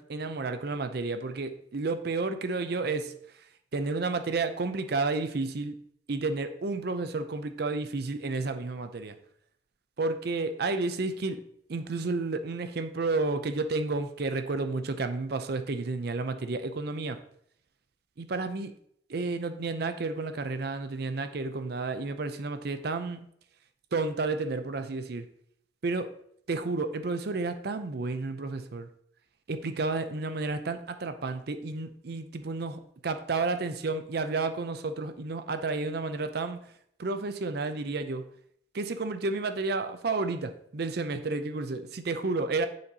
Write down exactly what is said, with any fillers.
enamorar con la materia, porque lo peor, creo yo, es tener una materia complicada y difícil y tener un profesor complicado y difícil en esa misma materia. Porque hay veces que, incluso un ejemplo que yo tengo, que recuerdo mucho que a mí me pasó, es que yo tenía la materia economía. Y para mí eh, no tenía nada que ver con la carrera, no tenía nada que ver con nada, y me pareció una materia tan tonta de tener, por así decir. Pero te juro, el profesor era tan bueno, el profesor. Explicaba de una manera tan atrapante y, y tipo nos captaba la atención y hablaba con nosotros y nos atraía de una manera tan profesional, diría yo, que se convirtió en mi materia favorita del semestre que cursé. Si te juro, era